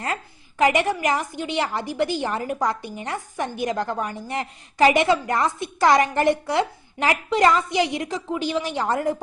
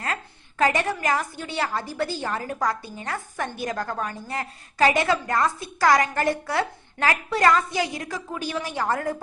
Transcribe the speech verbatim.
கடகம் ராசியுடைய அதிபதி யாருன்னு பாத்தீங்கன்னா சந்திர பகவானுங்க. கடகம் ராசிக்காரங்களுக்கு நட்பு ராசியா இருக்கக்கூடியவங்க யாருன்னு